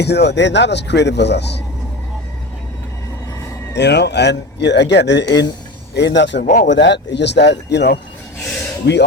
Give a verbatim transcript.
You know, they're not as creative as us. You know, and you know, again, in ain't nothing wrong with that. It's just that, you know, we